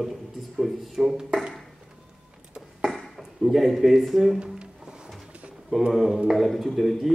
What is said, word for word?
disposition Ndiaye P S E, comme on a l'habitude de le dire.